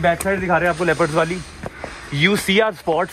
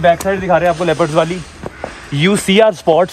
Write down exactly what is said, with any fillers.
Back side दिखा रहे हैं आपको लेपर्ड्स वाली। You C R spots